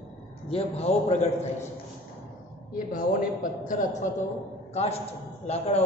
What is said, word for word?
જે ભાવો પ્રગટ થાય છે એ ભાવોને પથ્થર અથવા તો કાસ્ટ લાકડા